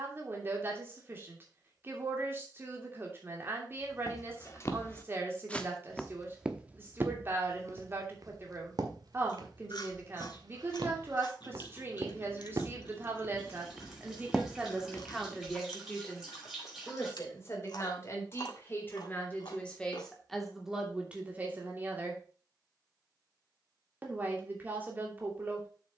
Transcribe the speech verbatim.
down the window that is sufficient, give orders to the coachman, and be in readiness on the stairs to conduct us to it." The steward bowed, and was about to quit the room. "Ah," continued the count, "be good enough to ask Pastrini if he has received the tavoletta, and if he can send us an account of the execution." "Listen," said the count, and deep hatred mounted to his face, as the blood would to the face of any other, "on the way to the Piazza del Popolo.